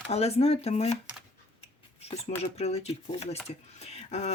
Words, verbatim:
Але, знаєте, ми... Щось може прилетіти по області.